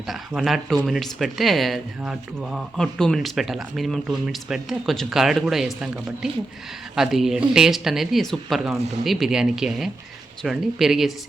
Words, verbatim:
One or two minutes పెడితే two minutes పెట్టాలా, minimum two minutes పెడితే కొంచెం కర్డ్ కూడా వేస్తాం కాబట్టి అది టేస్ట్ అనేది సూపర్గా ఉంటుంది బిర్యానీకి. చూడండి పెరిగేసి